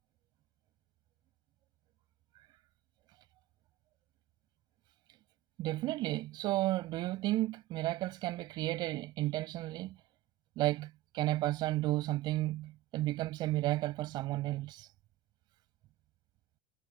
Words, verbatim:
Definitely. So, do you think miracles can be created intentionally? Like, can a person do something that becomes a miracle for someone else?